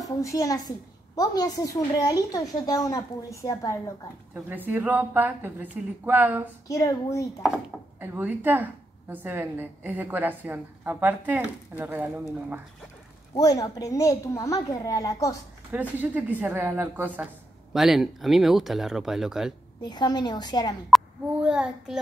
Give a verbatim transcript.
funciona así. Vos me haces un regalito y yo te hago una publicidad para el local. Te ofrecí ropa, te ofrecí licuados. Quiero el budita. ¿El budita? No se vende, es decoración. Aparte, me lo regaló mi mamá. Bueno, aprende de tu mamá que regala cosas. Pero si yo te quise regalar cosas. Valen, a mí me gusta la ropa del local. Déjame negociar a mí. Buda,